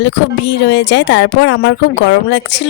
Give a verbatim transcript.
খুব ভিড় হয়ে যায়। তারপর আমার খুব গরম লাগছিল।